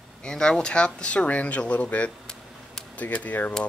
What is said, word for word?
And I will tap the syringe a little bit to get the air bubble.